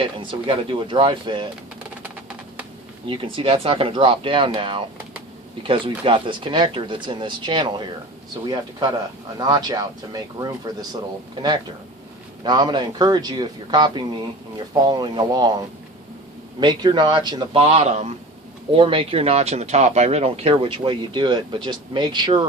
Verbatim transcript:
and so we got to do a dry fit. And you can see that's not going to drop down now because we've got this connector that's in this channel here. So we have to cut a, a notch out to make room for this little connector. Now I'm going to encourage you, if you're copying me and you're following along, make your notch in the bottom or make your notch in the top. I really don't care which way you do it, but just make sure